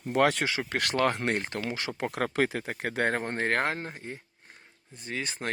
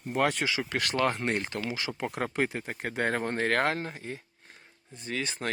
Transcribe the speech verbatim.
бачу, що пішла гниль, тому що покрапити таке дерево нереально і, звісно,